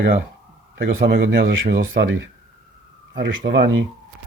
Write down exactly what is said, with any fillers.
Tego samego dnia żeśmy zostali aresztowani.